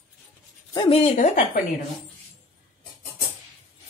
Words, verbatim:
இப்போ மீதி இருக்கிறத கட் பண்ணிடணும்.